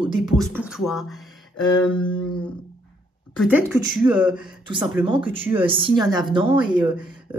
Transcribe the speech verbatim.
des pauses pour toi. Euh, Peut-être que tu, euh, tout simplement, que tu euh, signes un avenant et euh,